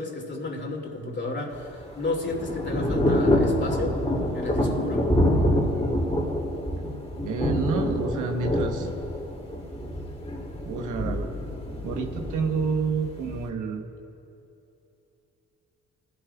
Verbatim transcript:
que estás manejando en tu computadora, ¿no sientes que te haga falta espacio en el disco duro? Eh, no, o sea, mientras... O sea, ahorita tengo como el...